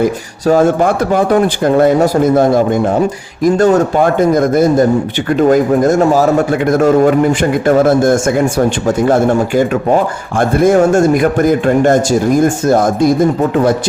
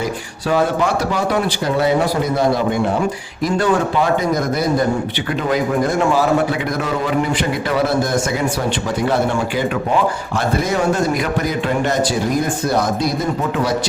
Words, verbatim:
So அதை பார்த்து பார்த்தோன்னு வச்சுக்கோங்களேன், என்ன சொல்லியிருந்தாங்க அப்படின்னா, இந்த ஒரு பாட்டுங்கிறது, இந்த சிக்கு வைப்புங்கிறது நம்ம ஆரம்பத்தில் கிட்டத்தட்ட ஒரு ஒரு நிமிஷம் கிட்ட வர அந்த செகண்ட்ஸ் வந்துச்சு பார்த்தீங்களா, அது நம்ம கேட்டிருப்போம். அதுலேயே வந்து அது மிகப்பெரிய ட்ரெண்ட் ஆச்சு. ரீல்ஸ் அது இதுன்னு போட்டு வச்சு